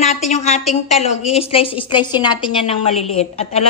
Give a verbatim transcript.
natin yung ating talog, i-slice-slice natin yan ng maliliit. At alam